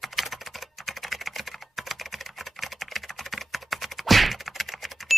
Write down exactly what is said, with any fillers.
(no speech)